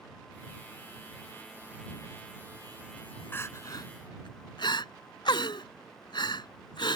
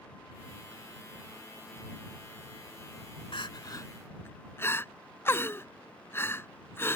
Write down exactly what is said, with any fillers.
(no speech)